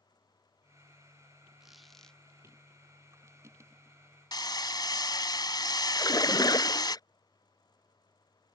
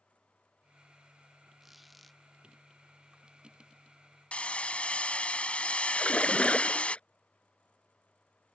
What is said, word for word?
(no speech)